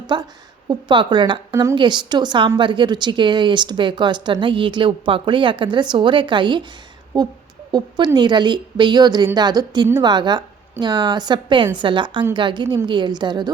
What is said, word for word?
ಸ್ವಲ್ಪ ಉಪ್ಪು ಹಾಕೊಳ್ಳೋಣ. ನಮಗೆ ಎಷ್ಟು ಸಾಂಬಾರಿಗೆ ರುಚಿಗೆ ಎಷ್ಟು ಬೇಕೋ ಅಷ್ಟನ್ನು ಈಗಲೇ ಉಪ್ಪು ಹಾಕ್ಕೊಳ್ಳಿ. ಯಾಕಂದರೆ ಸೋರೆಕಾಯಿ ಉಪ್ಪು ಉಪ್ಪಿನ ನೀರಲ್ಲಿ ಬೇಯೋದ್ರಿಂದ ಅದು ತಿನ್ನುವಾಗ ಸಪ್ಪೆ ಅನಿಸಲ್ಲ. ಹಂಗಾಗಿ ನಿಮಗೆ ಹೇಳ್ತಾ ಇರೋದು.